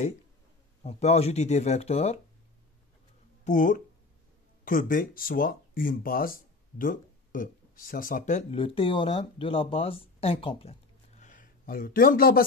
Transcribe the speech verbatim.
on peut ajouter des vecteurs pour que B soit une base de E. Ça s'appelle le théorème de la base incomplète. Alors, le théorème de la base